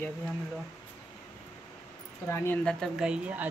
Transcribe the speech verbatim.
अभी हम लोग तो रानी अंदर तक गई है।